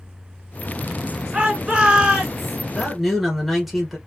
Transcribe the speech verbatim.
About noon on the nineteenth